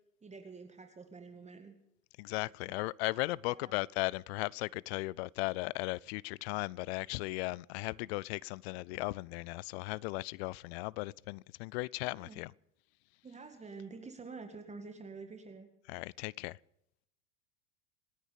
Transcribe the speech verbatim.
he negatively impacts both men and women. Exactly. I, I read a book about that, and perhaps I could tell you about that at, at a future time. But I actually um, I have to go take something out of the oven there now, so I'll have to let you go for now. But it's been it's been great chatting with you. Oh, it has been. Thank you so much for the conversation. I really appreciate it. All right, take care.